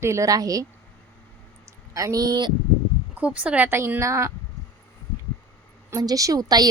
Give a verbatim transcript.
teller आहे आणि खूप सगळ्या ताईंना म्हणजे शिवता येत